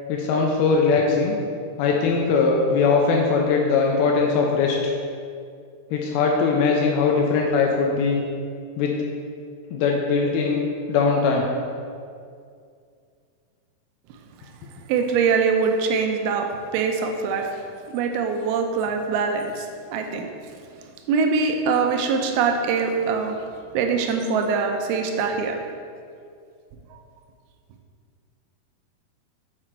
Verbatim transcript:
It sounds so relaxing. I think uh, we often forget the importance of rest. It's hard to imagine how different life would be with that built in downtime. It really would change the pace of life. Better work life balance, I think. Maybe uh, we should start a uh, petition for the siesta here.